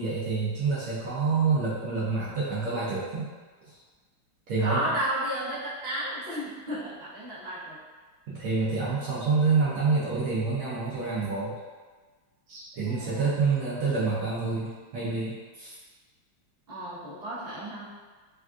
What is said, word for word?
vậy thì chúng ta sẽ có lật lật mặt tới khoảng cỡ ba chục. Thì đó mỗi... đâu đi ông tới cấp tám tập đến tận ba chục. Thì thì ông sống sống tới năm tám mươi tuổi thì mỗi năm ông cho ra một bộ. Thì nó sẽ tới tới lật mặt ba mươi maybe. Ờ cũng có thể ha.